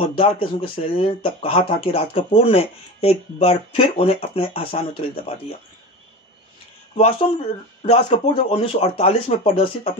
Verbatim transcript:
खौफदार किस्म के सैलरी ने तब कहा था कि राज कपूर ने एक बार फिर उन्हें अपने आसानों तले दबा दिया। वास्तव में राज कपूर जब उन्नीस सौ अड़तालीस में प्रदर्शित अपनी